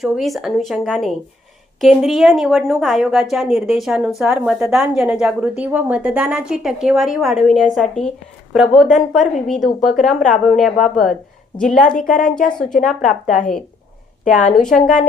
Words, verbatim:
चोवीस अनुषंगाने केंद्रीय निवडणूक आयोगाच्या निर्देशानुसार मतदान जनजागृती व मतदानाची टक्केवारी वाढविण्यासाठी प्रबोधनपर विविध उपक्रम राबविण्याबाबत जिल्हाधिकाऱ्यांच्या सूचना प्राप्त आहेत। त्या अनुषंगाने